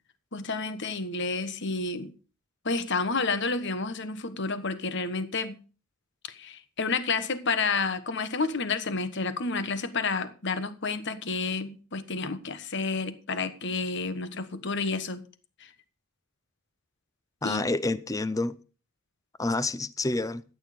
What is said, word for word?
justamente de inglés y pues estábamos hablando de lo que íbamos a hacer en un futuro porque realmente era una clase para, como ya estamos terminando el semestre, era como una clase para darnos cuenta que pues teníamos que hacer para que nuestro futuro y eso. Ah, e- Y entiendo. Ajá, sí, sí, dale.